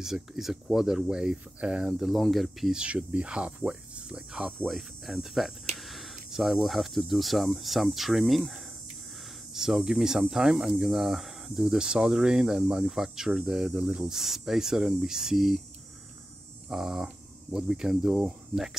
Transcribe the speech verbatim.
is a, is a quarter wave, and the longer piece should be half wave. It's like half wave and fat. So I will have to do some some trimming. So give me some time. I'm gonna do the soldering and manufacture the, the little spacer, and we see uh, what we can do next.